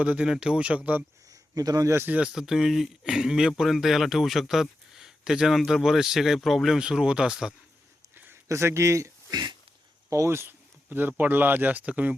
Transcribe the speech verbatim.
पद्धतीने ठेवू शकतात मित्रांनो। जास्तीत जास्त तुम्ही मे पर्यंत याला ठेवू शकतात। त्याच्यानंतर बरेचसे काही प्रॉब्लेम सुरू होत असतात, जसं की पाऊस जर पडला जास्त कमी